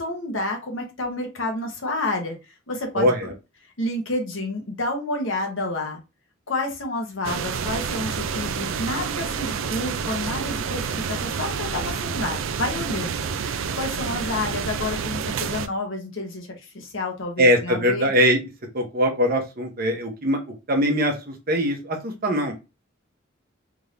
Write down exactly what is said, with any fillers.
sondar como é que tá o mercado na sua área. Você pode por Correto. LinkedIn, dá uma olhada lá. Quais são as vagas, quais são os requisitos, nada se culpa, nada se precipita, é só pra dar uma sondada, vai olhando. Quais são as áreas, agora tem muita coisa nova de inteligência artificial, talvez Essa tenha é a ver. verda é, você tocou agora o assunto, eh, o que ma o que também me assusta é isso assusta não